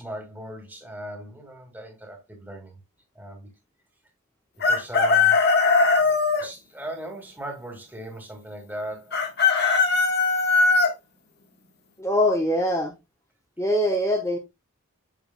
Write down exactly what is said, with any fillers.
smart boards and you know the interactive learning. Uh, be- because uh, s- uh, you know smart boards came something like that. Oh yeah, yeah, yeah, yeah. They